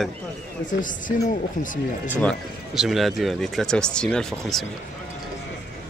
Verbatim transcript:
ثلاثة وستين وخمسمية. جملة هذه هذه ثلاثة وستين ألف وخمسمية.